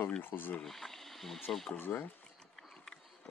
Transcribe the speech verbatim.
והיא חוזרת במצב כזה